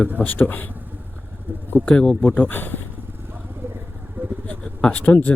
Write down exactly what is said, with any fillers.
first ಕುಕ್ಕೆಗೆ ಹೋಗ್ಬಿಟ್ಟು ಅಷ್ಟೊಂದು ಜನ